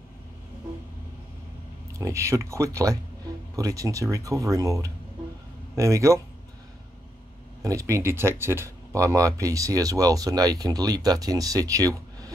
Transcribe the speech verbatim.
and it should quickly put it into recovery mode. There we go, and it's been detected by my P C as well, so now you can leave that in situ